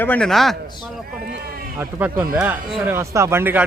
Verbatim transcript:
ఏ బండినా అటుపక్క ఉందా? సరే వస్తా బండి కాడ